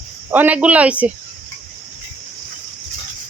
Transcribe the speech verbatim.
অনেকগুলো হয়েছে।